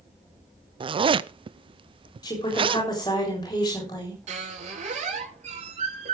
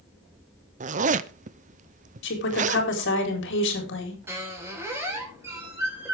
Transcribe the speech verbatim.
She put the cup aside impatiently.